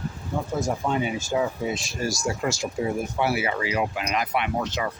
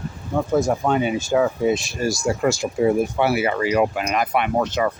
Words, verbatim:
Another place I find any starfish is the crystal pier that finally got reopened, and I find more starfish